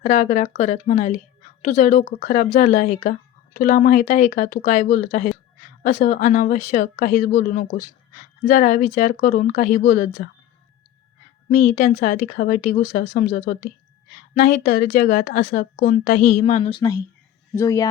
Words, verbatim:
राग राग करत म्हणाली, तुझं डोकं खराब झालं आहे का? तुला माहीत आहे का तू काय बोलत आहेस? असं अनावश्यक काहीच बोलू नकोस. जरा विचार करून काही बोलत जा. मी त्यांचा दिखावाटी गुस्सा समजत होते. नाहीतर जगात असा कोणताही माणूस नाही जो या